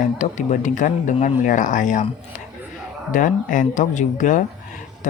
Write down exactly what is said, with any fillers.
entok dibandingkan dengan melihara ayam. Dan entok juga